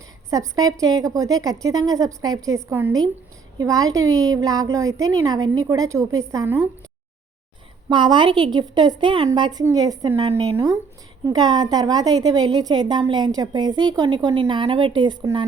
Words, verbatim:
Subscribe చేయకపోతే ఖచ్చితంగా subscribe చేసుకోండి. ఇవాల్టి వ్లాగ్లో అయితే నేను అవన్నీ కూడా చూపిస్తాను. మా వారికి గిఫ్ట్ వస్తే అన్బాక్సింగ్ చేస్తున్నాను నేను. ఇంకా తర్వాత అయితే వెళ్ళి చేద్దాంలే అని చెప్పేసి కొన్ని కొన్ని నానబెట్టి తీసుకున్నాను.